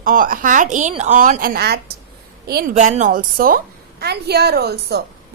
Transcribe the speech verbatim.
uh, had in, on and at, in, when also, and here also.